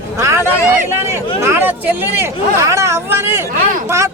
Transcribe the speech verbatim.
ఆడ మహిళని, ఆడ చెల్లిని, ఆడ అవ్వని